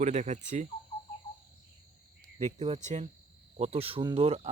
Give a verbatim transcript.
করে দেখাচ্ছি। দেখতে পাচ্ছেন কত সুন্দর